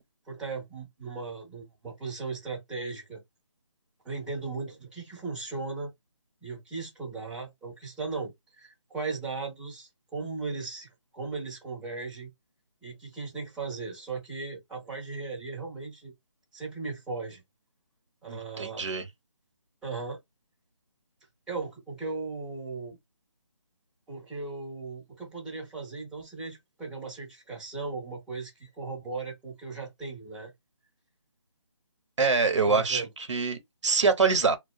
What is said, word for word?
por estar numa, numa posição estratégica, eu entendo muito do que, que funciona e o que estudar, o que estudar não, quais dados, como eles, como eles convergem e o que, que a gente tem que fazer. Só que a parte de engenharia realmente sempre me foge. Entendi. Uh, uh, eu, o que eu... O que, eu, o que eu poderia fazer, então, seria tipo, pegar uma certificação, alguma coisa que corrobore com o que eu já tenho, né? É, eu Por acho exemplo. que se atualizar.